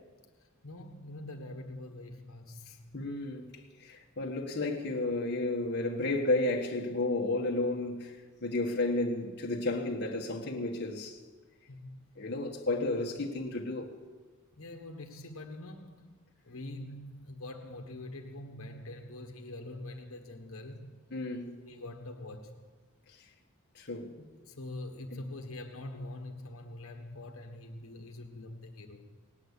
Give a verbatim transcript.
No, even the rabbit was very fast. Hmm. Well, looks like you you were a brave guy actually to go all alone with your friend into the jungle. That is something which is, Mm. you know, it's quite a risky thing to do. Yeah, it was risky, but you know, we got motivated from Ben ten because he alone went in the jungle. Hmm. He got the watch. True. So if suppose he have not gone, if someone will have got and he be, he should become the hero.